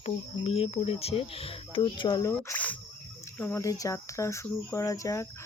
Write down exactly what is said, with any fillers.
আপু ঘুমিয়ে পড়েছে। তো চলো আমাদের যাত্রা শুরু করা যাক।